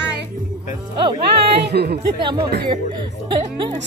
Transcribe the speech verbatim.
Hi. Oh, hi. I'm over here.